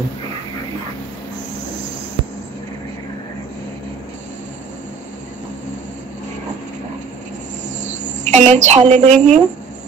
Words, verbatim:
Can I challenge you?